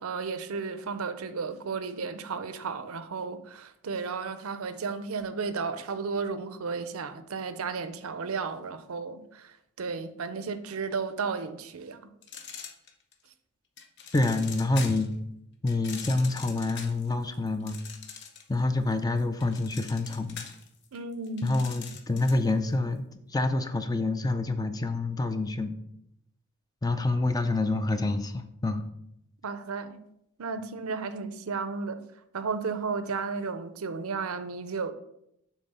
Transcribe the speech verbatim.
呃，也是放到这个锅里边炒一炒，然后对，然后让它和姜片的味道差不多融合一下，再加点调料，然后对，把那些汁都倒进去呀。对啊，然后你你姜炒完捞出来嘛，然后就把鸭肉放进去翻炒，然嗯，后等那个颜色鸭肉炒出颜色了，就把姜倒进去，然后它们味道就能融合在一起。嗯，哇塞，那听着还挺香的。然后最后加那种酒酿呀、米酒。